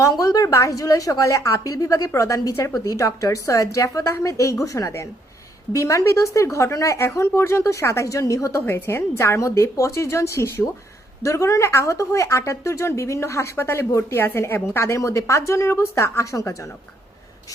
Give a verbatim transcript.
মঙ্গলবার বাইশ জুলাই সকালে আপিল বিভাগের প্রধান বিচারপতি ডক্টর সৈয়দ রাফাত আহমেদ এই ঘোষণা দেন। বিমান বিধ্বস্তের ঘটনায় এখন পর্যন্ত সাতাশ জন নিহত হয়েছেন, যার মধ্যে পঁচিশ জন শিশু। দুর্ঘটনায় আহত হয়ে আটাত্তর জন বিভিন্ন হাসপাতালে ভর্তি আছেন এবং তাদের মধ্যে পাঁচ জনের অবস্থা আশঙ্কাজনক।